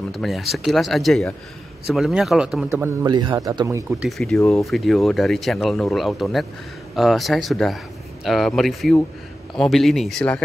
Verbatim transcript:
teman-teman ya. Sekilas aja ya. Sebelumnya kalau teman-teman melihat atau mengikuti video-video dari channel Nurul Autonet, uh, saya sudah uh, mereview mobil ini. Silakan